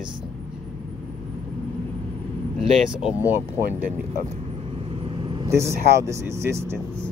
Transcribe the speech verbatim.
is less or more important than the other. This is how this existence